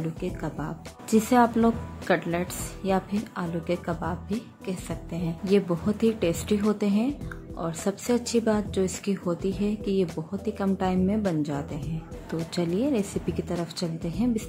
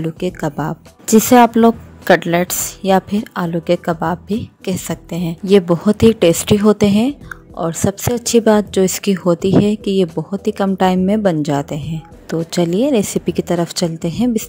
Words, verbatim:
आलू के कबाब, जिसे आप लोग कटलेट्स या फिर आलू के कबाब भी कह सकते हैं। ये बहुत ही टेस्टी होते हैं और सबसे अच्छी बात जो इसकी होती है कि ये बहुत ही कम टाइम में बन जाते हैं। तो चलिए रेसिपी की तरफ चलते हैं।